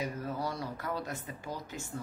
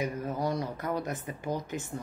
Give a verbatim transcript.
Ono, kao da ste potisnuli.